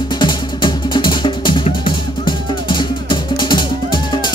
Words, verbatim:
(no speech)